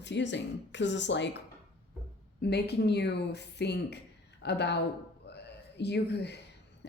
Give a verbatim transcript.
confusing because it's like making you think about you.